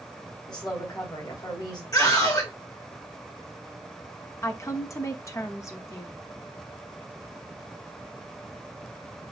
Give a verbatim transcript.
the slow recovery of her reason. I come to make terms with you.